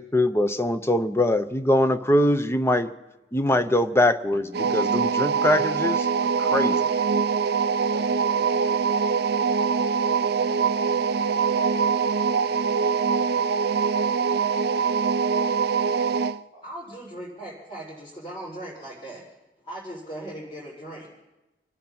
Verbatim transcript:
true, but someone told me, bro, if you go on a cruise, you might you might go backwards because them drink packages are crazy. I'll do drink pack packages because I don't drink like that. I just go ahead and get a drink.